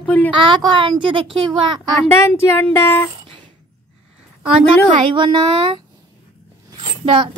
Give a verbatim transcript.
आ को आंचे देखिबो अंडा आंचे अंडा अंडा खाइबो ना